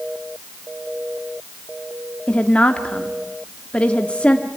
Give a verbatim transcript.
It had not come, but it had sent